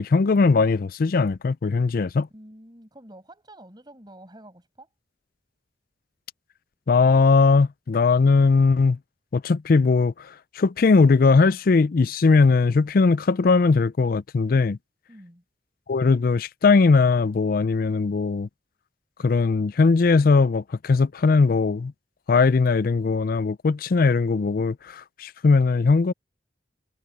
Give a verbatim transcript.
현금을 많이 더 쓰지 않을까? 그 현지에서? 음, 그럼 너 환전 어느 정도 해가고 싶어? 나, 나는 어차피 뭐 쇼핑 우리가 할 수 있으면은 쇼핑은 카드로 하면 될 것 같은데, 음. 뭐 예를 들어 식당이나 뭐 아니면은 뭐 그런 현지에서 뭐 밖에서 파는 뭐 과일이나 이런 거나 뭐 꽃이나 이런 거 먹고 싶으면은 현금